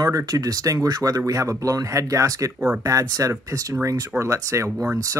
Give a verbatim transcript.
In order to distinguish whether we have a blown head gasket or a bad set of piston rings, or let's say a worn cylinder,